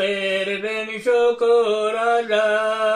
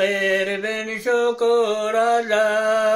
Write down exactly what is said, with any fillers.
Beni şokor Allah.